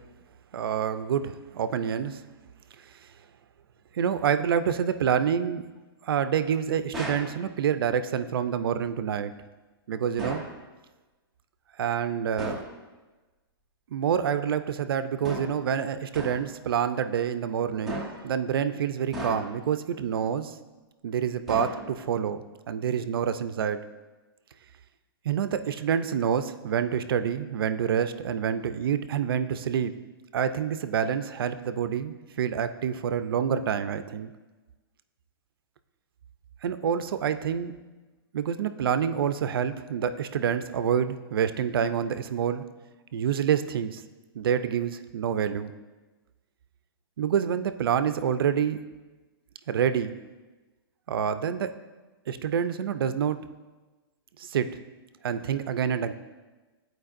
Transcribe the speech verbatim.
uh, good opinions. You know, I would like to say the planning uh, day gives a students you know clear direction from the morning to night, because you know and uh, more I would like to say that because you know when uh, students plan the day in the morning, then brain feels very calm because it knows there is a path to follow and there is no rush inside. You know, the students knows when to study, when to rest, and when to eat, and when to sleep. I think this balance helps the body feel active for a longer time, I think. And also I think because you know, planning also help the students avoid wasting time on the small useless things that gives no value. Because when the plan is already ready, uh, then the students you know does not sit and think again and again,